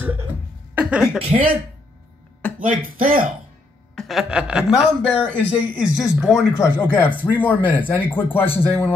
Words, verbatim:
He can't, like, fail. Like, Mountain Bear is a is just born to crush. Okay, I have three more minutes. Any quick questions anyone wants?